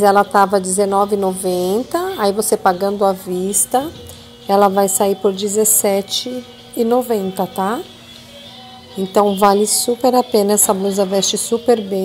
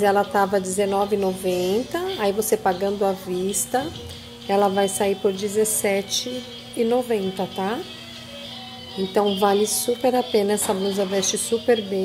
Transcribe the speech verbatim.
Ela tava dezenove reais e noventa centavos, aí você pagando à vista, ela vai sair por dezessete reais e noventa centavos, tá? Então vale super a pena, essa blusa veste super bem.